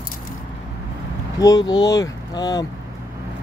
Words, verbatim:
Low, low, um,